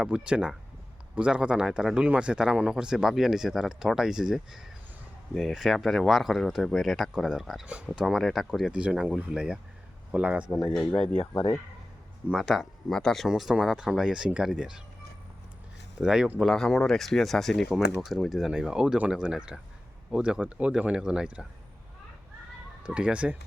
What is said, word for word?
বুঝছে না, বুঝার কথা নাই। তারা ডুল মারছে, তারা মনে করছে ভাবিয়া নিছে, তারা থট আইছে যে সে আপনার ওয়ার করে রত বইয়ের অ্যাটাক করা দরকার। তো আমার অ্যাটাক করিয়া দুজন আঙ্গুল ফুলাইয়া কলা গাছ বানাইয়া ইবাই দিয়ে একবারে মাথা মাথার সমস্ত মাথাত খামলাইয়া সিংকারিদের। তো যাই হোক, বলার খামড়ের এক্সপিরিয়েন্স আছে নি কমেন্ট বক্সের মধ্যে জানাইবা। ও দেখুন একজন আইতরা, ও দেখুন ও দেখুন একজন আইতরা। তো ঠিক আছে।